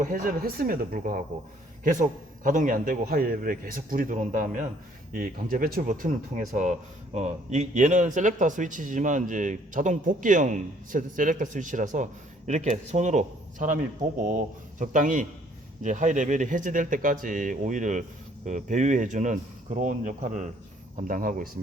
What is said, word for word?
해제를 했음에도 불구하고 계속 가동이 안 되고 하이 레벨에 계속 불이 들어온다면 이 강제 배출 버튼을 통해서 어, 이, 얘는 셀렉터 스위치지만 이제 자동 복귀형 셀렉터 스위치라서 이렇게 손으로 사람이 보고 적당히 이제 하이 레벨이 해제될 때까지 오일을 그 배유해주는 그런 역할을 담당하고 있습니다.